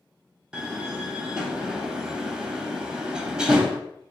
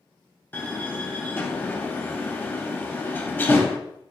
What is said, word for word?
(no speech)